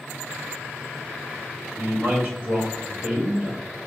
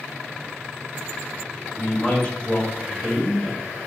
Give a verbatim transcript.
You might want to